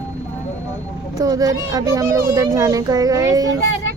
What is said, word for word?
तो उधर अभी हम लोग उधर जाने का है।